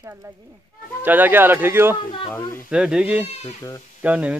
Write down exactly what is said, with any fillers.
इंशाल्लाह जी। चाचा क्या हाल है? ठीक हो? ठीक ही। क्या नहीं